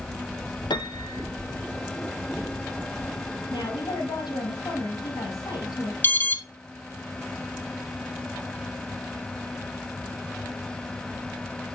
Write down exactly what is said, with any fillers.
Now we got a budget on the phone, and we gotta say to it.